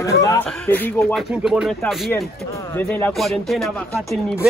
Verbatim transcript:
¿Verdad? Te digo, guachín, que vos no estás bien. Desde la cuarentena bajaste el nivel.